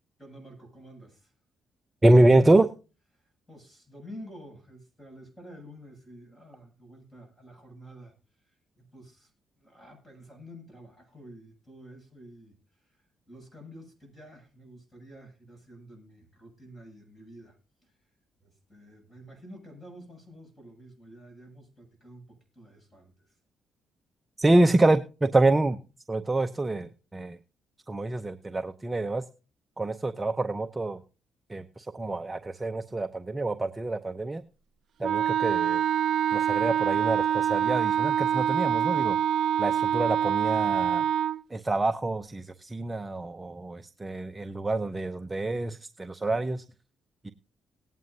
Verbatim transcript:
¿Qué onda, Marco? ¿Cómo andas? Bien, bien, bien, ¿y tú? Pues domingo, este, a la espera del lunes y ah, de vuelta a la jornada. Y pues ah, pensando en trabajo y todo eso y los cambios que ya me gustaría ir haciendo en mi rutina y en mi vida. Este, me imagino que andamos más o menos por lo mismo, ya, ya hemos platicado un poquito de eso antes. Sí, sí, caray, pero también, sobre todo esto de, de, pues, como dices, de, de la rutina y demás, con esto de trabajo remoto que empezó como a, a crecer en esto de la pandemia o a partir de la pandemia, también creo que nos agrega por ahí una responsabilidad adicional que antes no teníamos, ¿no? Digo, la estructura la ponía el trabajo, si es de oficina o, o, este, el lugar donde, donde es, este, los horarios.